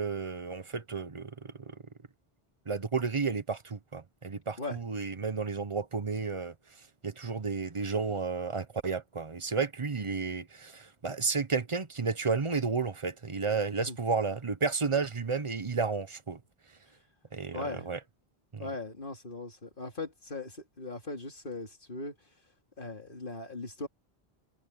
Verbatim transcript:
Euh, en fait, euh, le, la drôlerie, elle est partout, quoi. Elle est Ouais, partout, et même dans les endroits paumés, euh, il y a toujours des, des gens euh, incroyables, quoi. Et c'est vrai que lui, il est, bah, c'est quelqu'un qui naturellement est drôle, en fait. Il a, il a ce pouvoir-là. Le personnage lui-même est hilarant, je trouve. Et euh, ouais, ouais. Mm. ouais, non, c'est drôle ça. En fait, c'est, c'est- en fait, juste euh, si tu veux, euh, la- l'histoire